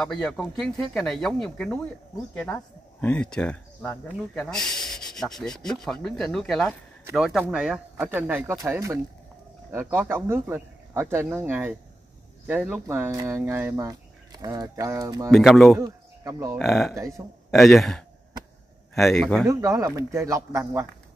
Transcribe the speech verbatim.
À, bây giờ con kiến thiết cái này giống như một cái núi, núi Kailash. Trời. Làm giống núi Kailash. Đặc biệt, Đức Phật đứng trên núi Kailash. Rồi trong này á, ở trên này có thể mình uh, có cái ống nước lên. Ở trên nó ngày cái lúc mà ngày mà, uh, cả, mà Bình Cam Lô, Cam Lô à, chảy xuống. À, yeah. Hay mà quá. Cái nước đó là mình chơi lọc đàng hoàng.